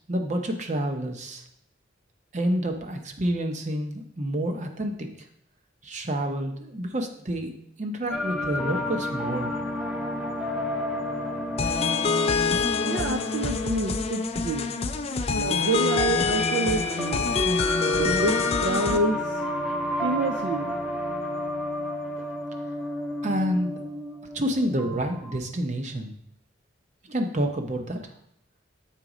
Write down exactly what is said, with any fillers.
The budget travelers end up experiencing more authentic travel because they interact with the locals more. Yeah, absolutely. It's true. Uh, they are unforgettable. They make travels immersive. And choosing the right destination, we can talk about that.